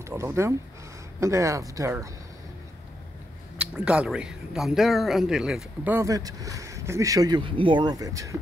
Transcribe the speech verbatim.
all of them, and they have their gallery down there, and they live above it. Let me show you more of it.